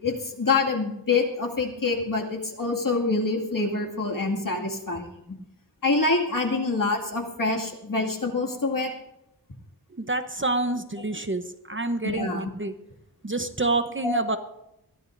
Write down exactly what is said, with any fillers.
It's got a bit of a kick, but it's also really flavorful and satisfying. I like adding lots of fresh vegetables to it. That sounds delicious. I'm getting Yeah. hungry. Just talking about